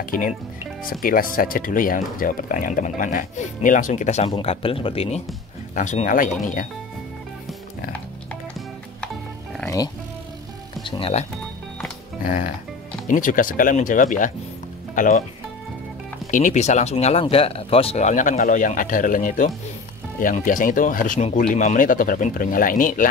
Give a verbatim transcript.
Gini sekilas saja dulu ya untuk jawab pertanyaan teman-teman. Nah, ini langsung kita sambung kabel seperti ini, langsung nyala ya ini ya. Nah, nah ini langsung nyala. Nah, ini juga sekalian menjawab ya, kalau ini bisa langsung nyala enggak bos, soalnya kan kalau yang ada relenya itu yang biasanya itu harus nunggu lima menit atau berapa menit baru nyala. Ini